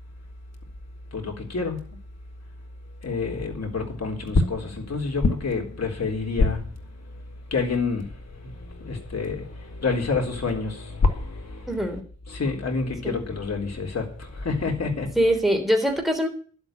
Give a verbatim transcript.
pues lo que quiero. Eh, me preocupan mucho mis cosas, entonces yo creo que preferiría que alguien este, realizara sus sueños. Uh-huh. Sí, alguien que sí. quiero que los realice, exacto. Sí, sí, yo siento que es un